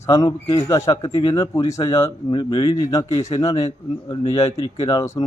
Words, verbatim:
ਸਾਨੂੰ ਕੇਸ ਦਾ ਸ਼ੱਕ ਸੀ ਵੀ ਇਹਨਾਂ ਨੂੰ ਪੂਰੀ ਸਜ਼ਾ ਮਿਲੀ ਨਹੀਂ, ਨਾ ਕੇਸ ਇਹਨਾਂ ਨੇ ਨਜਾਇਜ਼ ਤਰੀਕੇ ਨਾਲ ਉਸ ਨੂੰ